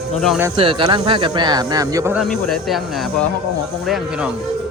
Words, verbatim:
น้องๆแดนเซอร์กำลังพากันไปอาบน้ำอยู่เพราะถ้ามีผู้ใดแต่งหน้าเพราะเขาก็หัวคงแรงพี่น้อง